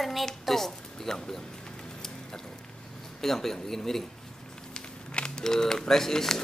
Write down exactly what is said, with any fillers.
Cornetto. Tes, pegang, pegang. Satu. Pegang, pegang, begini miring. The price is